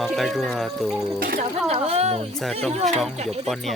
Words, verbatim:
cái rùa tụ nôn ra trong sông dọc con nè